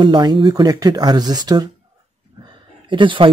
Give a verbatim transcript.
line we connected a resistor. It is five